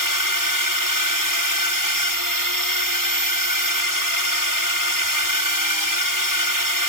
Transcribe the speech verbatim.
(no speech)